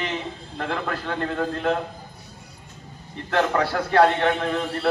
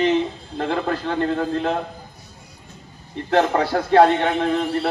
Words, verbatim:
नगर परिषदेला निवेदन दिलं, इतर प्रशासकीय अधिकाऱ्यांना निवेदन दिलं.